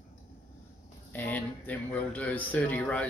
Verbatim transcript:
And then we'll do thirty rows